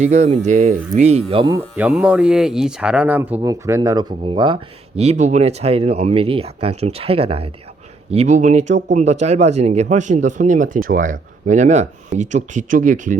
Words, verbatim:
지금 이제 위 옆, 옆머리의 이 자라난 부분, 구렛나루 부분과 이 부분의 차이는 엄밀히 약간 좀 차이가 나야 돼요. 이 부분이 조금 더 짧아지는 게 훨씬 더 손님한테 좋아요. 왜냐면 이쪽 뒤쪽이 길면